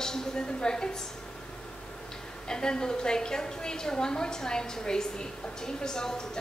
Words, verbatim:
within the brackets, and then we'll apply calculator one more time to raise the obtained result to